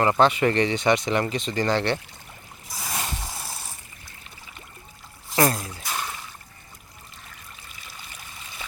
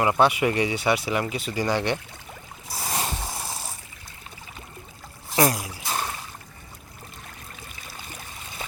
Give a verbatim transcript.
আমরা পাঁচশো কেজি ছাড়ছিলাম কিছুদিন আগে।